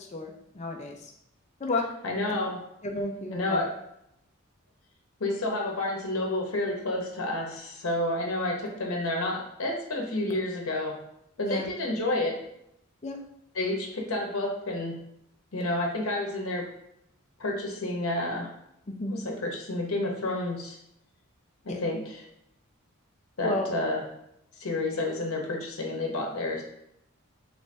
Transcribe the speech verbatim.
store nowadays. Good luck. I know. Whatever you I know want. it. We still have a Barnes and Noble fairly close to us, so I know I took them in there. Not, it's been a few years ago, but they Yeah. did enjoy it. Yeah. They each picked out a book, and you know, I think I was in there purchasing. Uh, what was I purchasing? The Game of Thrones, I think. That Well, uh, series I was in there purchasing, and they bought theirs.